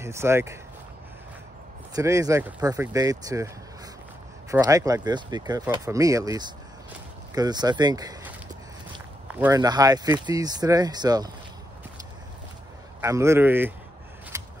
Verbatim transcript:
It's like, today's like a perfect day to for a hike like this, because well, for me at least, because I think we're in the high fifties today, so I'm literally